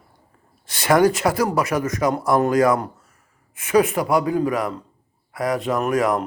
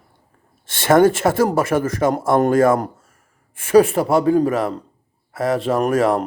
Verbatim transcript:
Səni çətin başa düşəm, anlayam. Söz tapa bilmirəm, həyəcanlıyam.